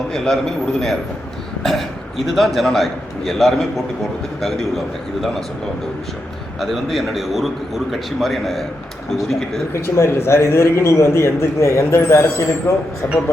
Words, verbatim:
வந்து எல்லாருமே உறுதுணையாக இருக்கும். இதுதான் ஜனநாயகம். இங்கே எல்லாருமே போட்டி போடுறதுக்கு தகுதி உள்ளவங்க. இதுதான் நான் சொல்ல வந்த ஒரு விஷயம். அது வந்து என்னுடைய ஒரு ஒரு கட்சி மாதிரி என்னை ஒதுக்கிட்டு கட்சி மாதிரி இல்லை சார். இது வரைக்கும் நீங்கள் வந்து எந்த எந்த வித அரசியலுக்கும் சப்போர்ட்